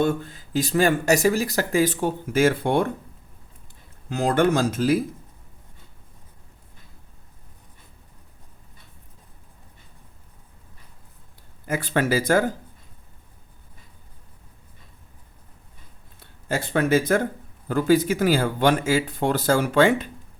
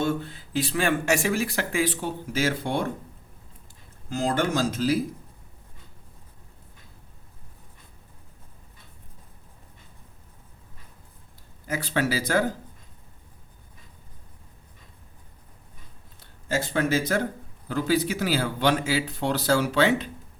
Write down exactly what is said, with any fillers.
तो इसमें हम ऐसे भी लिख सकते हैं इसको, therefore model monthly expenditure expenditure rupees कितनी है one eight four seven point